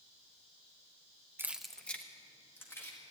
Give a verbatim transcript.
(no speech)